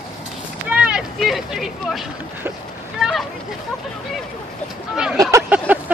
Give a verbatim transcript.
Drive, two, three, four. Drive, two, three, four.